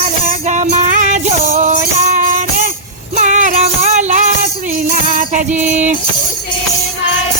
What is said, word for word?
માર્ગમાં જોયા રે મારા વાલા શ્રીનાથજી.